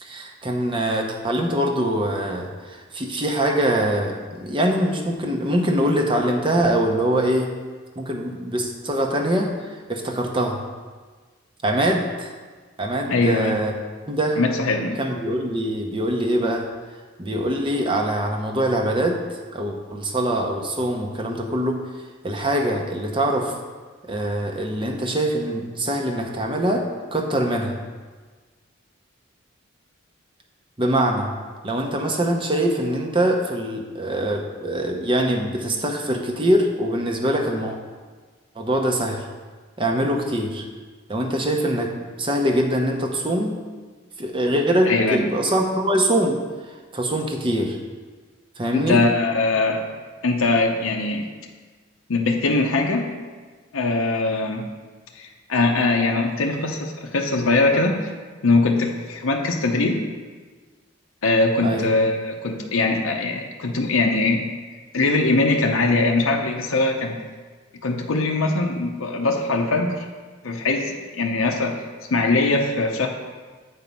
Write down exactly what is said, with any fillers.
كان آه، اتعلمت برضو آه، في في حاجة، يعني مش ممكن ممكن نقول اللي اتعلمتها او اللي هو ايه، ممكن بصيغة تانية افتكرتها. عماد عماد ايوه ايوه. آه، عماد ده صاحبنا. كان بيقول لي بيقول لي ايه بقى، بيقول لي على على موضوع العبادات او الصلاة او الصوم والكلام ده كله. الحاجة اللي تعرف آه، اللي انت شايف ان سهل انك تعملها كتر منها. بمعنى لو انت مثلا شايف ان انت في ال- آه، آه، يعني بتستغفر كتير وبالنسبة لك الموضوع ده سهل، اعمله كتير. لو انت شايف انك سهل جدا ان انت تصوم، في- ايوه غيرك ايوه. يبقى صعب ان هو يصوم، فصوم كتير. انت فاهمني؟ آه، انت يعني نبهتني من حاجه. آه آه آه يعني قلت لي قصه قصه صغيره كده، انه كنت في مركز تدريب. آه كنت ايوه. آه كنت يعني آه كنت يعني ليفل ايماني كان عالي، يعني مش عارف ليه، بس هو كان كنت كل يوم مثلا ب- بصحى الفجر في عز، يعني مثلا اسماعيليه في في شهر